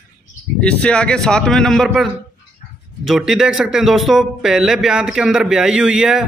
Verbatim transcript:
इससे आगे सातवें नंबर पर झोटी देख सकते हैं दोस्तों, पहले ब्यांत के अंदर ब्याई हुई है